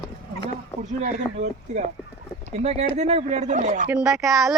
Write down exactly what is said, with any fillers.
ఇప్పుడు చూడు ఎడుతుండే వర్త్గా ఇందాక ఎడుతున్నా ఇప్పుడు ఎడుతున్నాయా ఇందాక